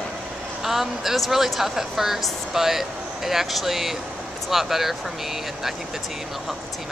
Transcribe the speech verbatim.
Um, it was really tough at first, but it actually, it's a lot better for me, and I think the team will help the team